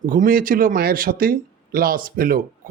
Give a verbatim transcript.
ঘুমিয়েছিল মায়ের সাথে, লাশ পেল।